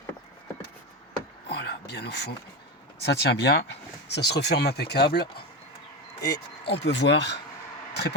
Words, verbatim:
Voilà, bien au fond. Ça tient bien, ça se referme impeccable. Et on peut voir très